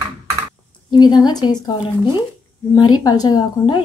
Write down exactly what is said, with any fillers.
ఈ విధంగా చేసుకోవాలండి, మరీ పలచగా కాకుండా